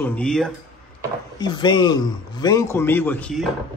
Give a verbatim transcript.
e vem, vem comigo aqui